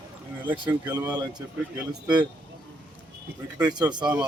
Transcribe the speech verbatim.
నేను ఎలక్షన్ గెలవాలని చెప్పి గెలిస్తే వెంకటేశ్వర స్వామి